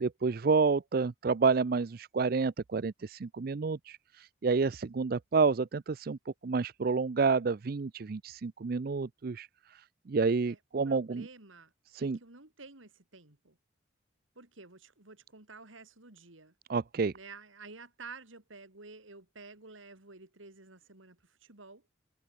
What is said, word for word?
depois volta, trabalha mais uns quarenta, quarenta e cinco minutos, e aí a segunda pausa tenta ser um pouco mais prolongada, vinte, vinte e cinco minutos, e aí É, o como algum problema é sim, que eu não tenho esse tempo. Por quê? Eu vou te vou te contar o resto do dia, ok, né, a aí à tarde eu pego e eu pego, levo ele três vezes na semana para o futebol,